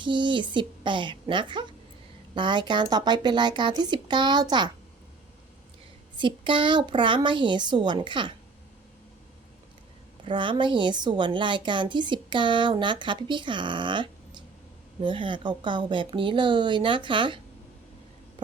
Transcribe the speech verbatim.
ที่สิบแปดนะคะรายการต่อไปเป็นรายการที่สิบเก้าจ้ะสิบเก้าพระมเหสวนค่ะพระมเหสวนรายการที่สิบเก้านะคะพี่พี่ขาเนื้อหาเก่าๆแบบนี้เลยนะคะ